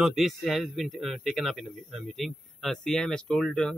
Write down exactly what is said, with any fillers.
So this has been uh, taken up in a, a meeting. Uh, C I M has told uh,